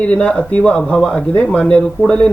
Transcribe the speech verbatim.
ನೀರಿನ ಅತೀವ ಅಭಾವ ಆಗಿದೆ. ಮಾನ್ಯರು ಕೂಡಲೇ